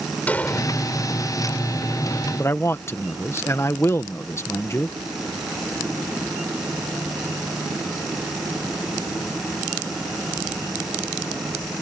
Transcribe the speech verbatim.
But I want to know this, and I will know this, mind you.